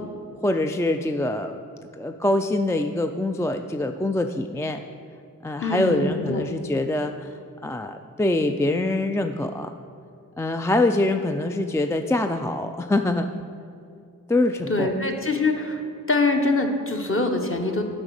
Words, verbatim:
或者是这个呃高薪的一个工作，这个工作体面，呃，还有的人可能是觉得呃被别人认可，呃，还有一些人可能是觉得嫁得好，都是成对，功。哎，其实但是真的就所有的前提都